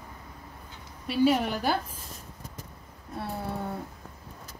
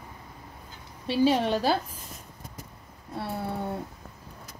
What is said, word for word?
പിന്നെ ഉള്ളത്